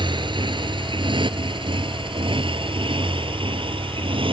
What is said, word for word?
(no speech)